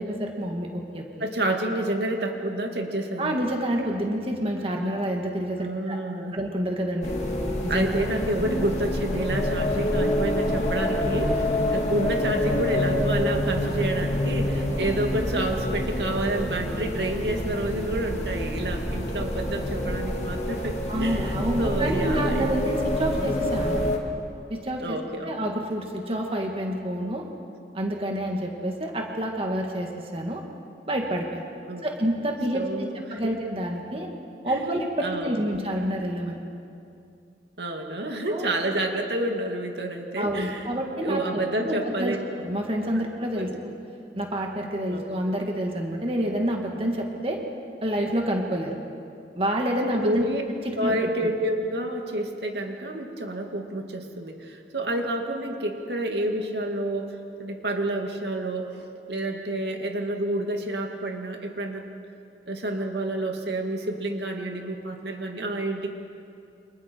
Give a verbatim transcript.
చెప్పేసరికి మా mummy okay. Okay. మరి ఛార్జింగ్ నిజంగానే తక్కువుందా చెక్ ఆ! చేసారా? నిజంగా అంటే పొద్దున్నుంచి మేము చార్మినార్ అదంతా తిరిగేసరికి ఆ! ఉండడానికి ఉండదు కదండీ. అయితే నాకొకటి గుర్తొచ్చింది. ఇలా ఛార్జింగ్ అయిపోయిందని చెప్పడానికి నాకున్న ఛార్జింగ్ కూడా ఎలాగో అలా ఖర్చు చేయడానికి ఏదో ఒకటి సాంగ్స్ పెట్టి కావాలని బ్యాటరీ డ్రైన్ చేసిన రోజులు కూడా ఉంటాయి. ఇలా ఇంట్లో అబద్ధం చెప్పడానికి మాత్రమే. ఆ! అవును. సో కానీ ఇంకా యాహ్! అదైతే స్విచ్ ఆఫ్ చేసేసాను. Switch off okay. చేసేస్తే ఓకే. అప్పుడు చూడు స్విచ్ ఆఫ్ అయిపోయింది ఫోను. అందుకని అని చెప్పేసి అట్లా కవర్ చేసేసాను. బయట పడిపోయాను. So okay. ఇంత సో పీహెచ్‌డీ చెప్పగలిగిన దానికి మమ్మీ వాళ్ళు ఇప్పటికి తెలీదు ఆ! మేము చార్మినార్ ఎళ్ళామని. అవునా? చాలా జాగ్రత్తగా ఉన్నారు మీతోనైతే. అవును. కాబట్టి ఓహ్! నాకు అబద్ధం అందరికి చెప్పాలి. తెలుసు. మా ఫ్రెండ్స్ అందరికి కూడా తెలుసు. ఓకే. నా పార్ట్నర్‌కి తెలుసు. ఓకే. అందరికి తెలుసనమాట. నేనేదన్నా అబద్ధం చెప్తే వాళ్ళు లైఫ్‌లో కనుక్కోలేరు. వాళ్ళేదైనా అబద్ధం కొన్ని చెప్తే చిటికలో కొట్టేయచ్చు. అథారిటేటివ్‌గా చేస్తే గనక మీకు చాలా కోపమొచ్చేస్తుంది. సో, అది కాకుండా ఇంకెక్కడ ఏ విషయాల్లో అంటే పనుల విషయాల్లో లేదంటే ఏదన్నా రూడ్‌గా చిరాకు పడినా ఎప్పుడన్నా సందర్భాలలో వస్తాయా? మీ సిబ్లింగ్ గానియండి, మీ పార్ట్నర్ గాని ఆ! ఏంటి?